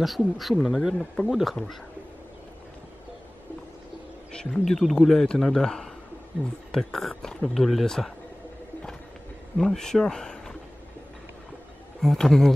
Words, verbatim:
Шум, шумно, наверное, погода хорошая. Еще люди тут гуляют иногда так вдоль леса. Ну все. Вот он.